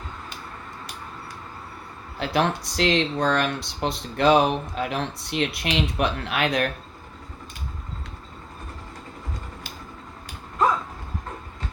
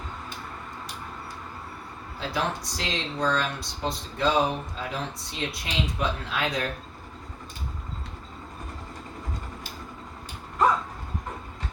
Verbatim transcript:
I don't see where I'm supposed to go. I don't see a change button either.